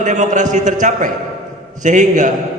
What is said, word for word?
demokrasi tercapai, sehingga